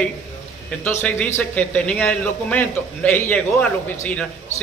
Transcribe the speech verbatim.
Entonces dice que tenía el documento y llegó a la oficina.